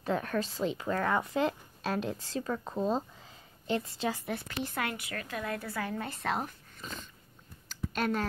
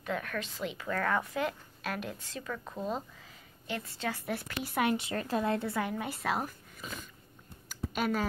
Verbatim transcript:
the, her sleepwear outfit, and it's super cool. It's just this peace sign shirt that I designed myself. And then